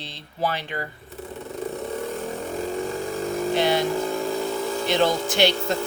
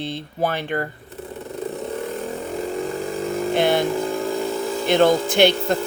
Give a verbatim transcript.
the winder, and it'll take the